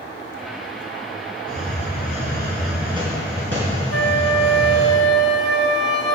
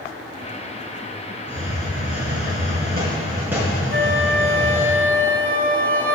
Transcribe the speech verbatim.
(no speech)